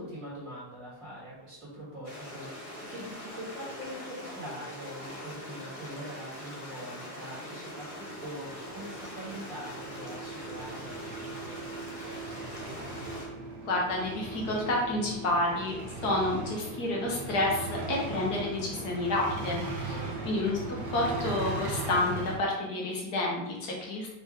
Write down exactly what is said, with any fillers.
Ultima domanda da fare a questo proposito. Che parte dell'Italia di continuatura economica e soprattutto come spaventare la società? Guarda, le difficoltà principali sono gestire lo stress e prendere decisioni rapide, quindi un supporto costante da parte dei residenti, checklist